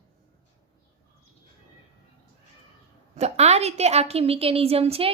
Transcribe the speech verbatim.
તો આ રીતે આખી મિકેનિઝમ છે